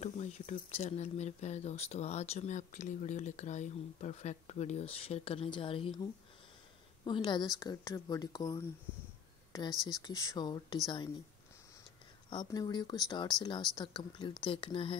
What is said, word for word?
To my YouTube channel. मेरे प्यारे दोस्तों, आज जो मैं आपके लिए वीडियो लेकर आई हूँ, परफेक्ट वीडियो शेयर करने जा रही हूँ, वो है लेदर स्कर्ट बॉडीकॉन ड्रेसेस की शॉर्ट डिज़ाइनिंग। आपने वीडियो को स्टार्ट से लास्ट तक कंप्लीट देखना है।